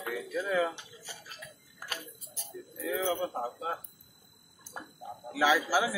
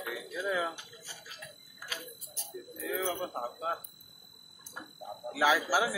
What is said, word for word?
Danger है ये बाबा साफ का लाइट मारा।